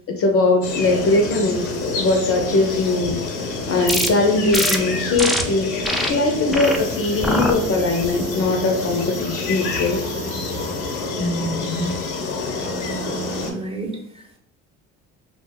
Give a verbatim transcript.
It's about like lessons, what touches you and challenges you, shapes you. Life is a, a series of alignment, not a competition itself. Right.